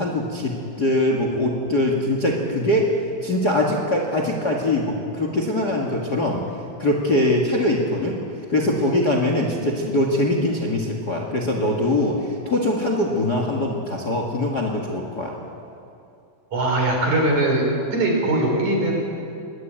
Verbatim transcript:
한국 집들, 뭐 옷들, 진짜 그게 진짜 아직까지, 아직까지 뭐 그렇게 생각하는 것처럼 그렇게 차려있거든. 그래서 거기 가면은 진짜 너 재밌긴 재밌을 거야. 그래서 너도 토종 한국 문화 한번 가서 구경하는 거 좋을 거야. 와, 야, 그러면은, 근데 거기 여기는